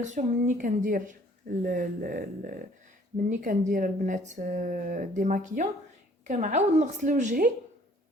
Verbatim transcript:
سور مني كندير مني كندير البنات دي ماكيون كنعاود نغسل وجهي